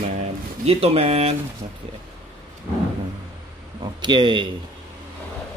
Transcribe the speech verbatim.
man. Gitu man. Oke. Okay. Oke. Okay.